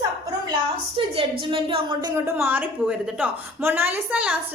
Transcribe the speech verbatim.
അപ്പുറം ലാസ്റ്റ് ജഡ്ജ്മെന്റും അങ്ങോട്ടും ഇങ്ങോട്ടും മാറിപ്പോകരുത് കേട്ടോ. Mona Lisa last